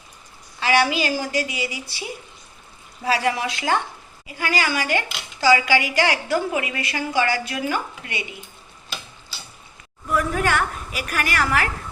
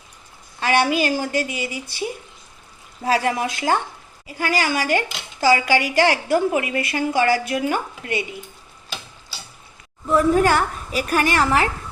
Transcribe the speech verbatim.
আর আমি এর মধ্যে দিয়ে দিচ্ছি ভাজা মশলা। এখানে আমাদের তরকারিটা একদম পরিবেশন করার জন্য রেডি। বন্ধুরা, এখানে আমার